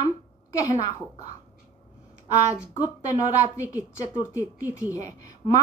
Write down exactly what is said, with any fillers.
कहना होगा। आज गुप्त नवरात्रि की चतुर्थी तिथि है।